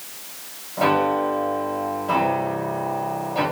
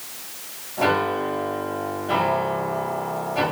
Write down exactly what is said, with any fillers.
(no speech)